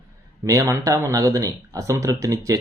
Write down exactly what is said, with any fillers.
మేమంటాము నగదుని అసంతృప్తినిచ్చే